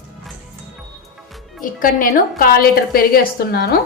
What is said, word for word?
ఇక్కడ నేను call litre పెరుగు వేస్తున్నాను.